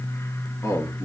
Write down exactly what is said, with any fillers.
Oh,